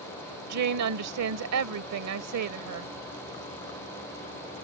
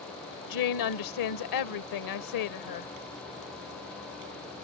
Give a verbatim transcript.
Jane understands everything I say to her.